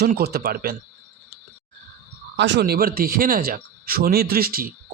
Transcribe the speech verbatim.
অর্জন করতে পারবেন। আসুন এবার দেখে নেওয়া যাক শনির দৃষ্টি